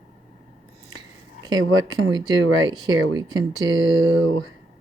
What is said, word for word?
Okay, what can we do right here? We can do